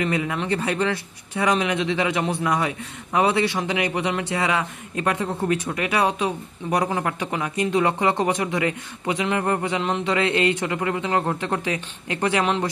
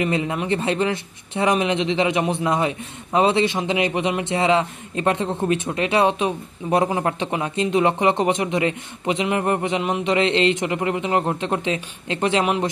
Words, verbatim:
মেলে না, এমনকি ভাই বোনের চেহারাও মেলে না যদি তারা যমজ না হয়। মা বাবা থেকে সন্তানের এই প্রজন্মের চেহারা এই পার্থক্য খুবই ছোট, এটা অত বড় কোনো পার্থক্য না। কিন্তু লক্ষ লক্ষ বছর ধরে প্রজন্মের পর প্রজন্মান্তরে এই ছোট পরিবর্তনগুলো ঘটতে করতে এক পর্যায়ে এমন